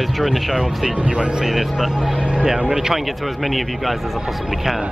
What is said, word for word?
During the show, obviously you won't see this, but yeah, I'm going to try and get to as many of you guys as I possibly can.